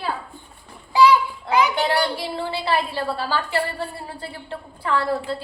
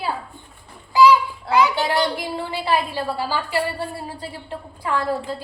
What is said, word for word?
तर गिन्नूने काय दिलं बघा, मागच्या वेळी पण गिन्नूचं गिफ्ट खूप छान होतं.